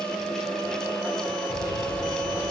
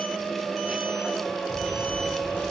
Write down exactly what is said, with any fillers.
(no speech)